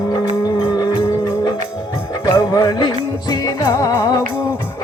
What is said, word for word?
పవళించినావు